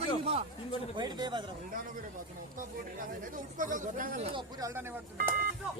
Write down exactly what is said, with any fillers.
byte ಬೇಬಾದ್ರ